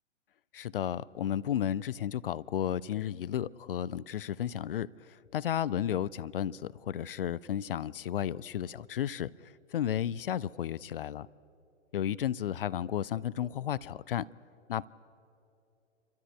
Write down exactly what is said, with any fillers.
是的，我们部门之前就搞过今日一乐和冷知识分享日，大家轮流讲段子，或者是分享奇怪有趣的小知识，氛围一下就活跃起来了。有一阵子还玩过三分钟画画挑战，那